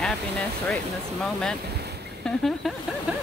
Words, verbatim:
happiness right in this moment.